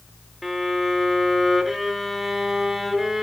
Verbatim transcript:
(no speech)